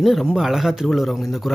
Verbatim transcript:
இன்னும் ரொம்ப அழகாக திருவள்ளுவர் அவங்க இந்த குறள்